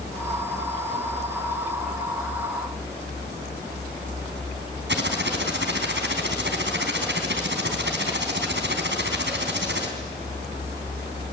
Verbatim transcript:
(no speech)